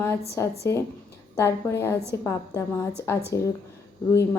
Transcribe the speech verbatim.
মাছ আছে, তারপরে আছে পাবদা মাছ, আছে রুই মাছ।